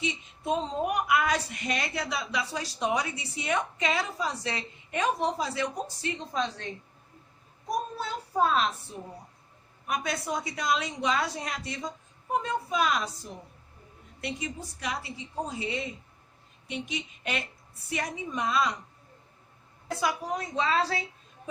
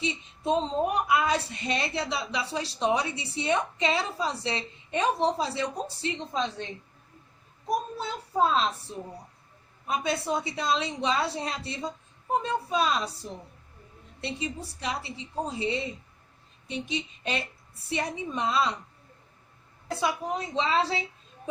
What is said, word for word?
que tomou as rédeas da, da sua história e disse, eu quero fazer, eu vou fazer, eu consigo fazer. Como eu faço? Uma pessoa que tem uma linguagem reativa, como eu faço? Tem que buscar, tem que correr, tem que é, se animar. Pessoa com linguagem